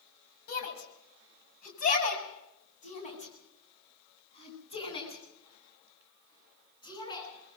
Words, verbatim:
Damn it! Damn it! Damn it! Damn it! Damn it!